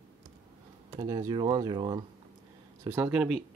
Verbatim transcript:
and then zero one zero one. So it's not going to be